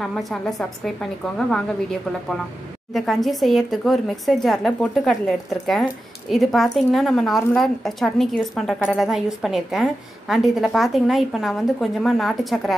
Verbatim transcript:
நம்ம சேனலை சப்ஸ்கிரைப் பண்ணிக்கோங்க. வாங்க வீடியோக்குள்ளே போகலாம். இந்த கஞ்சி செய்யறதுக்கு ஒரு மிக்சர் ஜாரில் பொட்டுக்கடலை எடுத்திருக்கேன். இது பார்த்தீங்கன்னா நம்ம நார்மலாக சட்னிக்கு யூஸ் பண்ணுற கடலை தான் யூஸ் பண்ணியிருக்கேன். அண்ட் இதில் பார்த்தீங்கன்னா இப்போ நான் வந்து கொஞ்சமாக நாட்டு சக்கரை